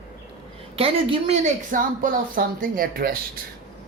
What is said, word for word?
Can you give me an example of something at rest?